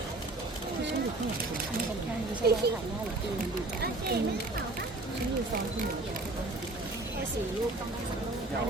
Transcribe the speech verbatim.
สี่ลูกต้องได้สักลูก